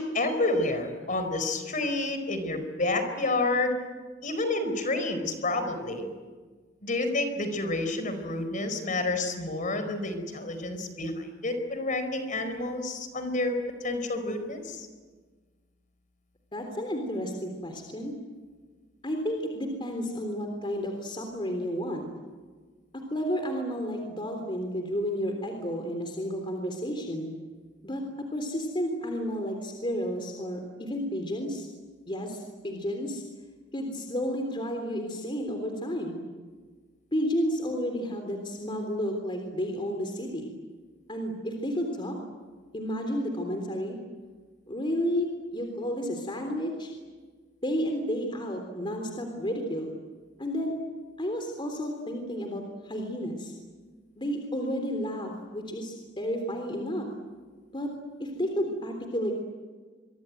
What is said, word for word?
Everywhere, on the street, in your backyard, even in dreams, probably. Do you think the duration of rudeness matters more than the intelligence behind it when ranking animals on their potential rudeness? That's an interesting question. I think it depends on what kind of suffering you want. A clever animal like dolphin could ruin your ego in a single conversation, but a persistent animal like squirrels or even pigeons, yes, pigeons, could slowly drive you insane over time. Pigeons already have that smug look like they own the city. And if they could talk, imagine the commentary. Really? You call this a sandwich? Day in, day out, non-stop ridicule. And then I was also thinking about hyenas. They already laugh, which is terrifying enough. But if they could articulate